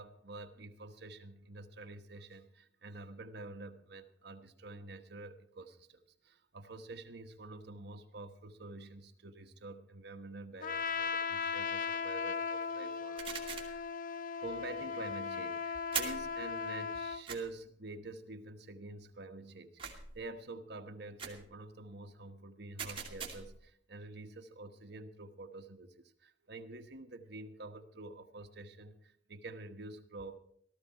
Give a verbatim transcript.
where deforestation, industrialization, and urban development are destroying natural ecosystems. Afforestation is one of the most powerful solutions to restore environmental balance and ensure the survival of life on Earth. Combating climate change. Trees and nature's greatest defense against climate change. They absorb carbon dioxide, one of the most harmful greenhouse gases, and releases oxygen through photosynthesis. By increasing the green cover through afforestation, we can reduce global